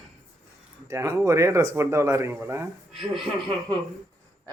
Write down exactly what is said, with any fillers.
தினமும் ஒரே ட்ரெஸ் போட்டு தான் விளாட்றீங்க போல.